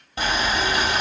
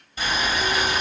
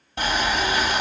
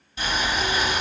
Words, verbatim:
(no speech)